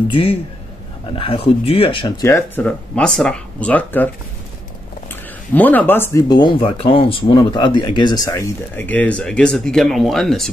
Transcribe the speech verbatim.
دو، انا هاخد دو عشان تياتر مسرح مذكر. منى بس دي بون فاكانس، منى بتقضي اجازه سعيده. اجازه اجازه دي جمع مؤنث.